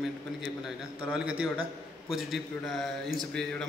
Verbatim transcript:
पनि केही पनि हैन तर अलिकति एउटा पोजिटिभ एउटा इन्स्पिरेसन एउटा